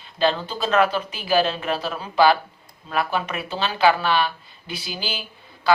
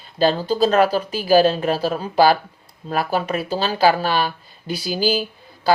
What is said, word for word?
Dan untuk generator tiga dan generator empat melakukan perhitungan karena di sini